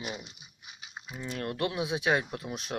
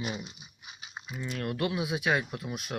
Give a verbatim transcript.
Ну, неудобно затягивать, потому что